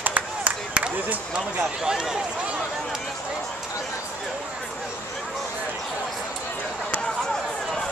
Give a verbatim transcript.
Easy. Mama got it.